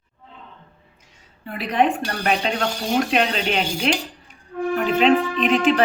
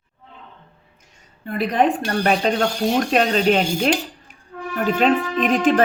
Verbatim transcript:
ನೋಡಿ ಗಾಯ್ಸ್, ನಮ್ಮ ಬ್ಯಾಟರ್ ಇವಾಗ ಪೂರ್ತಿಯಾಗಿ ರೆಡಿ ಆಗಿದೆ. ನೋಡಿ ಫ್ರೆಂಡ್ಸ್, ಈ ರೀತಿ